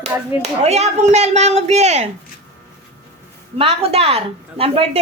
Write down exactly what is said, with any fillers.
O, yapong Mel, mga ngubi. Makudar, number